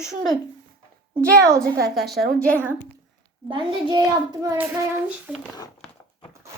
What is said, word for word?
Şunu C olacak arkadaşlar. O Ceyhan. Ben de C yaptım. Öğretmen yanlıştı.